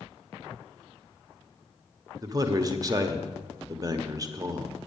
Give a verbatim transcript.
The putter is excited. The banker is calm.